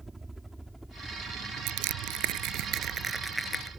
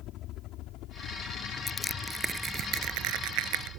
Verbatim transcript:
(no speech)